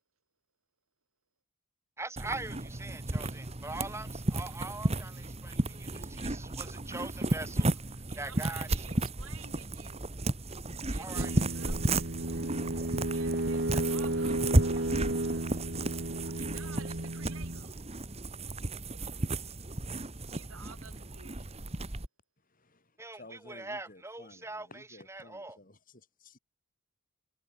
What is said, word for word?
That's, I hear what you're saying, Chosen. But all I'm all, all I'm trying to explain to you is Jesus was a chosen vessel that God. All right. Him, we would have no salvation at all.